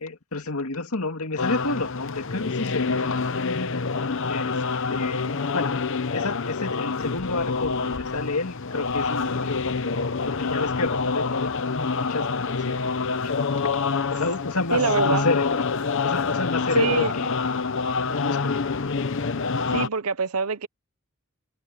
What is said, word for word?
Eh, pero se me olvidó su nombre, me salió todos los nombres, creo que sí se llama. Este, bueno, esa, ese, el segundo arco donde sale él, creo que es un arco donde, porque ya ves que Ronaldo muchas veces usa más, más cerebro, usa, usa más cerebro sí. que músculo. Sí, porque a pesar de que